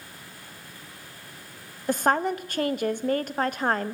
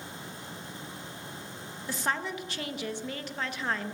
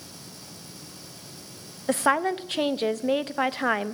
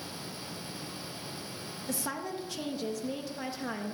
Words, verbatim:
The silent changes made by time